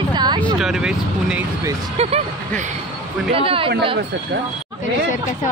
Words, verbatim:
Star waste Pune is best. Pune Pandharpur बसत का?